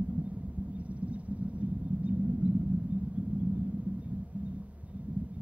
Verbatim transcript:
(no speech)